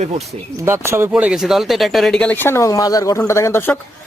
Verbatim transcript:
পড়ছে, দাঁত সবে পড়ে গেছে। তাহলে তো এটা একটা রেডি কালেকশন এবং মাজার গঠনটা দেখেন দর্শক